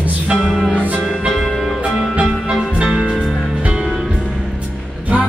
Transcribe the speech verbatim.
(no speech)